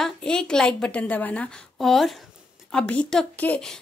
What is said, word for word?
एक like button दबाना और अभी तक के